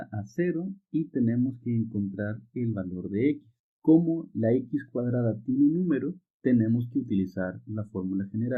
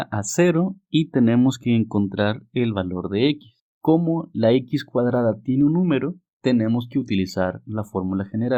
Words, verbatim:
a cero y tenemos que encontrar el valor de x. Como la x cuadrada tiene un número, tenemos que utilizar la fórmula general.